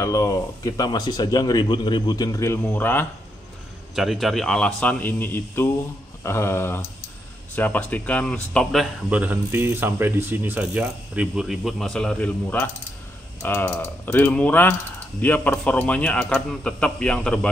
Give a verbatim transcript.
Kalau kita masih saja ngeribut-ngeributin reel murah, cari-cari alasan ini itu, uh, saya pastikan stop deh, berhenti sampai di sini saja ribut-ribut masalah reel murah. Uh, reel murah dia performanya akan tetap yang terbaik.